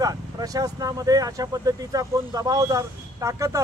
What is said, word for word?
प्रशासनामध्ये अशा पद्धतीचा कोण दबाव टाकत